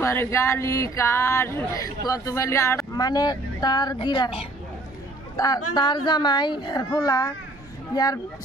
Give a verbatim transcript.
পরে গালি কার কত বলি মানে তার গিরা তার জামাই এর ফোলা ইয়ার